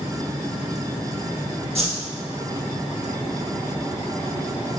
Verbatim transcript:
(no speech)